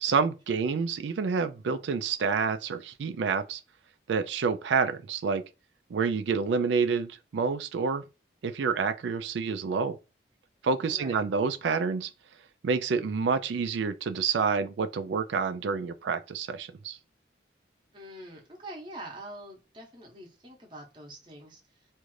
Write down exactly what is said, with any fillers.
Some games even have built in stats or heat maps that show patterns, like where you get eliminated most or if your accuracy is low. Focusing on Right. those patterns makes it much easier to decide what to work on during your practice sessions. Mm, okay, yeah, I'll definitely think about those things.